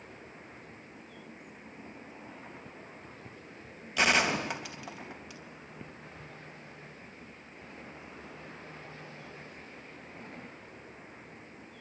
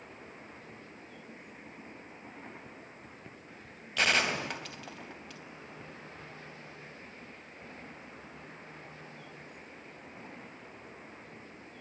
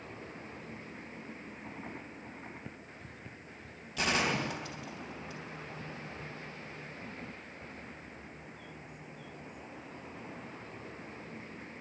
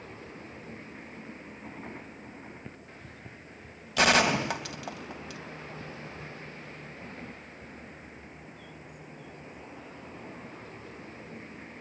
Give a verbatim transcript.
(no speech)